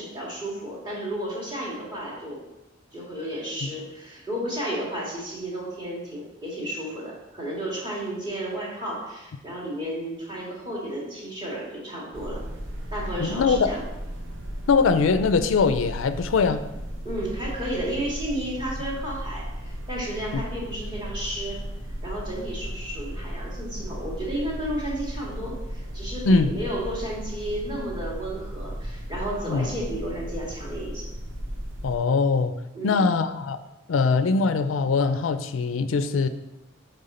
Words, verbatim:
比较舒服。但是如果说下雨的话，就就会有点湿。如果不下雨的话，其实七夕冬天挺也挺舒服的，可能就穿一件外套，然后里面穿一个厚一点的 T 恤就差不多了。大部分时候是这样。那我感觉那个气候也还不错呀。嗯，还可以的，因为悉尼它虽然靠海，但实际上它并不是非常湿，然后整体是属于海洋性气候，我觉得应该跟洛杉矶差不多，只是没有洛杉矶那么的温和，然后紫外线比洛杉矶要强烈一些。哦，那呃，另外的话，我很好奇，就是